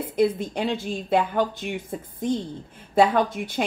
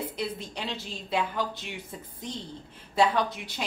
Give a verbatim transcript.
This is the energy that helped you succeed, that helped you change.